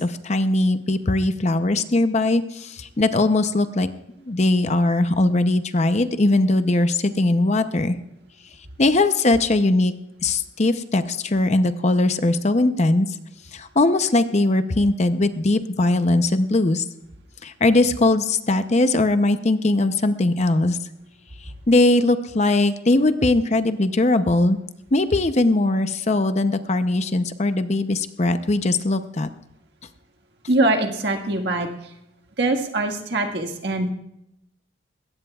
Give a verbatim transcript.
of tiny papery flowers nearby that almost look like they are already dried, even though they are sitting in water. They have such a unique, stiff texture, and the colors are so intense, almost like they were painted with deep violence and blues. Are these called statues, or am I thinking of something else? They look like they would be incredibly durable, maybe even more so than the carnations or the baby's breath we just looked at. You are exactly right. These are statues, and